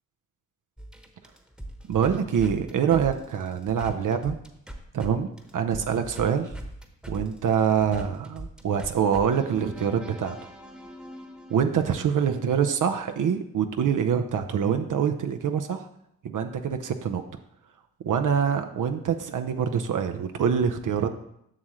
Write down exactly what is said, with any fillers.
بقولك ايه ايه رأيك آه، نلعب لعبة. تمام، انا اسألك سؤال وانت وهس- وهقول لك الاختيارات بتاعته، وانت تشوف الاختيار الصح ايه وتقولي الاجابة بتاعته. لو انت قلت الاجابة صح يبقى انت كده كسبت نقطة، وانا وانت تسألني برضو سؤال وتقول لي الاختيارات